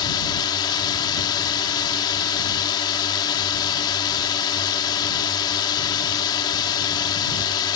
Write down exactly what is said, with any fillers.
(no speech)